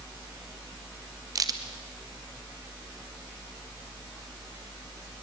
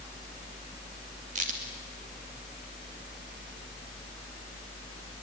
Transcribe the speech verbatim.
(no speech)